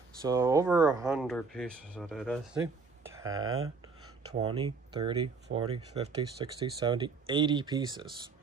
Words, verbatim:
So over a hundred pieces of it, I think. ten, twenty, thirty, forty, fifty, sixty, seventy, eighty pieces.